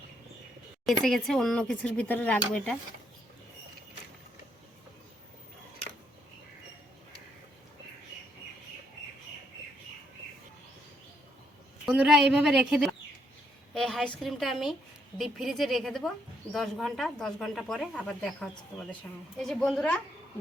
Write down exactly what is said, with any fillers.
বেঁচে গেছে, অন্য কিছুর ভিতরে রাখবো এটা। বন্ধুরা এইভাবে রেখে দেব। এই আইসক্রিমটা আমি ডিপ ফ্রিজে রেখে দেবো দশ ঘন্টা। দশ ঘন্টা পরে আবার দেখা হচ্ছে তোমাদের সঙ্গে। এই যে বন্ধুরা